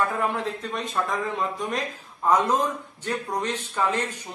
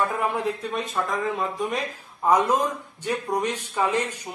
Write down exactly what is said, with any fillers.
shutter আমরা দেখতে পাই, শাটারের মাধ্যমে আলোর যে প্রবেশকালের